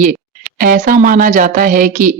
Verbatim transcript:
ये ऐसा माना जाता है कि